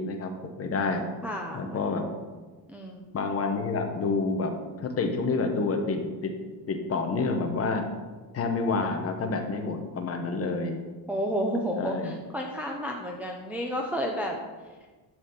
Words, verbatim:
นะครับผมไปได้ค่ะแล้วก็แบบบางวันนี่แบบดูแบบถ้าติดช่วงนี้แบบดูติดติดติดต่อเนื่องแบบว่าแทบไม่วางครับถ้าแบตไม่หมดประมาณนั้นเลยโอ้โหใช่ค่อนข้างหนักเหมือนกันนี่ก็เคยแบบ